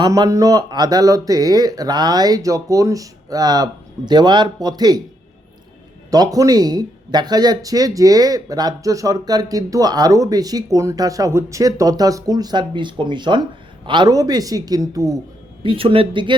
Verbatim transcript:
মহামান্য আদালতে রায় যখন দেওয়ার পথেই তখনই দেখা যাচ্ছে যে রাজ্য সরকার কিন্তু আরও বেশি কোণঠাসা হচ্ছে তথা স্কুল সার্ভিস কমিশন আরও বেশি কিন্তু পিছনের দিকে